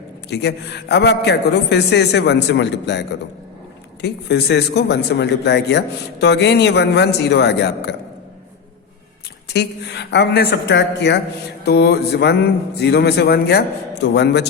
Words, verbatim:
ठीक है। अब आप क्या करो, फिर से इसे वन से मल्टीप्लाई करो, ठीक। फिर से इसको वन से मल्टीप्लाई किया तो अगेन ये वन वन जीरो आ गया आपका, ठीक। अब हमने सब्ट्रैक्ट किया तो वन जीरो में से वन गया तो वन बचा।